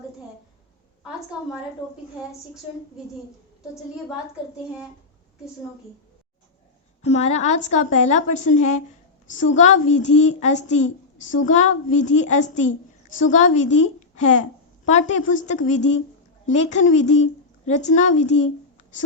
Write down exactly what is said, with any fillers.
स्वागत है। आज का हमारा टॉपिक है शिक्षण विधि। तो चलिए बात करते हैं क्वेश्चनों की। हमारा आज का पहला प्रश्न है, सुगा विधि अस्ति। सुगा विधि अस्ति। सुगा विधि है पाठ्य पुस्तक विधि, लेखन विधि, रचना विधि,